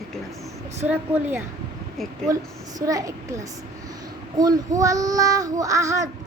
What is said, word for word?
ইখলাস সূরা কুলিয়া কুল সূরা ইখলাস কুল হুয়াল্লাহু আহাদ